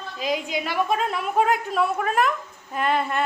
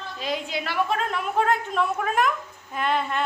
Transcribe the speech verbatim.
এই যে নম করো, নম করো, একটু নম করে নাও। হ্যাঁ হ্যাঁ।